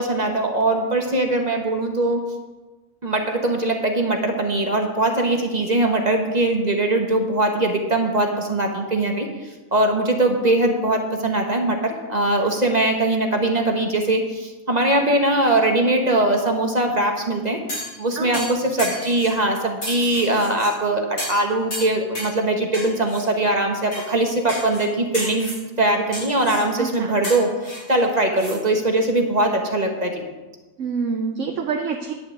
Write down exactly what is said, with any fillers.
पसंद आता है और ऊपर से अगर मैं बोलूँ तो मटर तो मुझे लगता है कि मटर पनीर और बहुत सारी ऐसी चीज़ें हैं मटर के रिलेटेड जो बहुत ही अधिकतम बहुत पसंद आती हैं कहीं न कहीं और मुझे तो बेहद बहुत पसंद आता है मटर। अ, उससे मैं कहीं न कभी न कभी जैसे हमारे यहाँ पे ना रेडीमेड अ, समोसा रैप्स मिलते हैं, उसमें आपको सिर्फ़ सब्ज़ी हाँ, सब्ज़ी अ, आप अ, आलू के मतलब वेजिटेबल समोसा भी आराम से आप खाली सिर्फ़ आपको अंदर की फिलिंग तैयार करनी है और आराम से इसमें भर दो, तलो फ्राई कर लो, तो इस वज़ह से भी बहुत अच्छा लगता है। जी। हुँ, ये तो बड़ी अच्छी